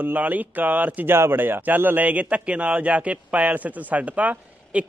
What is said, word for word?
ਲਾਲੀ ਕਾਰ ਚ ਜਾ ਵੜਿਆ। ਚੱਲ ਲੈ ਗਏ ਧੱਕੇ ਨਾਲ ਜਾ ਕੇ ਪੈਲਸ ਚ ਛੱਡਤਾ। ਇੱਕ